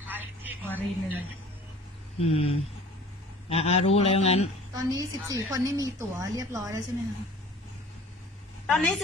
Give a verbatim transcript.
วารินเลยอืมอ่ารู้แล้วงั้นตอนนี้สิบสี่คนนี่มีตั๋วเรียบร้อยแล้วใช่ไหมคะตอนนี้